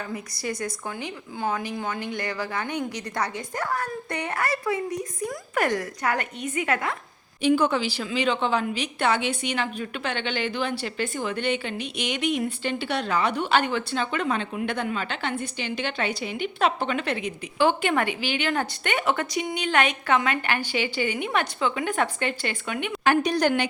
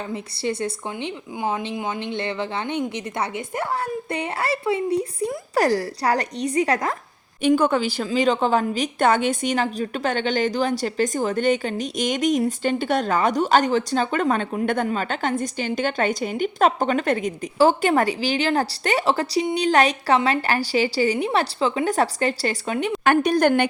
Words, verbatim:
Mix చేసేసుకొని morning morning లేవగానే ఇంక ఇది తాగేస్తే అంతే, అయిపోయింది. సింపుల్, చాలా ఈజీ కదా. ఇంకొక విషయం, మీరు ఒక వన్ వీక్ తాగేసి నాకు జుట్టు పెరగలేదు అని చెప్పేసి వదిలేయకండి. ఏది ఇన్స్టెంట్గా రాదు, అది వచ్చినా కూడా మనకు ఉండదన్నమాట. కన్సిస్టెంట్గా ట్రై చేయండి, తప్పకుండా పెరిగిద్ది. ఓకే, మరి వీడియో నచ్చితే ఒక చిన్ని లైక్, కమెంట్ అండ్ షేర్ చేయండి. మర్చిపోకుండా సబ్స్క్రైబ్ చేసుకోండి. Until the next